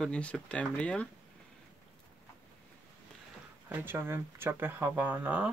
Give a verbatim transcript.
din septembrie. Aici avem cea pe Havana.